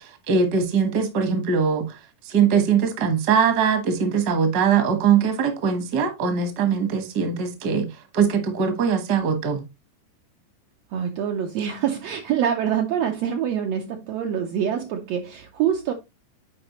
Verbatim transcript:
Eh, ¿te sientes, por ejemplo, sien te sientes cansada, te sientes agotada o con qué frecuencia honestamente sientes que, pues, que tu cuerpo ya se agotó? Ay, todos los días. La verdad, para ser muy honesta, todos los días, porque justo